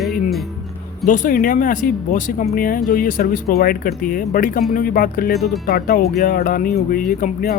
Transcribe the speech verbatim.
इनमें। दोस्तों इंडिया में ऐसी बहुत सी कंपनियां हैं जो ये सर्विस प्रोवाइड करती है। बड़ी कंपनियों की बात कर ले तो, तो टाटा हो गया, अडानी हो गई, ये कंपनियां